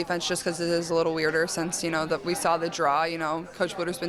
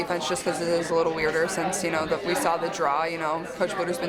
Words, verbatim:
Defense just because it is a little weirder since, you know, that we saw the draw. You know, Coach Buter's been